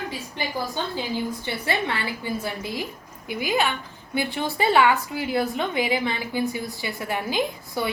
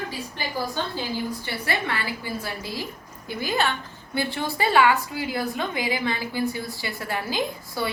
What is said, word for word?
Display కోసం నేను use చేసే మ్యానిక్విన్స్ అండి ఇవి. మీరు చూస్తే లాస్ట్ వీడియోస్లో వేరే మ్యానిక్విన్స్ యూజ్ చేసేదాన్ని. సో